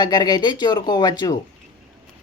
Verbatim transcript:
దగ్గరికి అయితే చేరుకోవచ్చు.